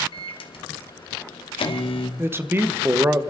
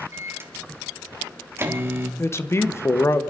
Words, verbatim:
It's a beautiful road.